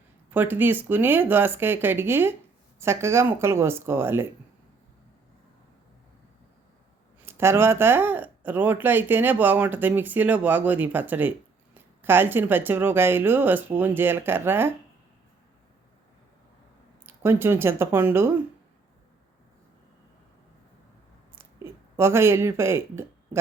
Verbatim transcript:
పొట్టు తీసుకుని దోసకాయ కడిగి చక్కగా ముక్కలు కోసుకోవాలి. తర్వాత రోట్లో అయితేనే బాగుంటుంది, మిక్సీలో బాగోదు ఈ పచ్చడి. కాల్చిన పచ్చిమిరపకాయలు, ఒక స్పూన్ జీలకర్ర, కొంచెం చింతపండు, ఒక ఎల్లిపాయ